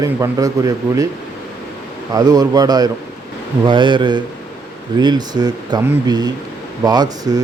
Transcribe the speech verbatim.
பண்ணுறதுக்குரிய கூலி அது ஒரு பாடு ஆயிரும். வயரு, ரீல்ஸு, கம்பி, பாக்ஸு